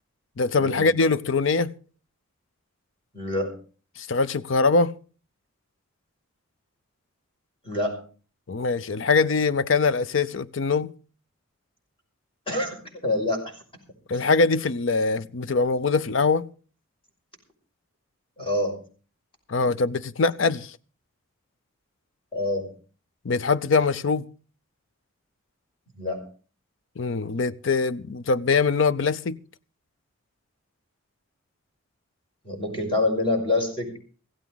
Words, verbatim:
ده طب الحاجة دي إلكترونية؟ لا. بتشتغلش بكهرباء؟ لا. ماشي، الحاجة دي مكانها الأساسي أوضة النوم؟ لا. الحاجة دي في ال- بتبقى موجودة في القهوة؟ اه. اه، طب بتتنقل؟ اه. بيتحط فيها مشروب؟ لا. مم. بت... طب هي من نوع بلاستيك؟ ممكن يتعمل منها بلاستيك.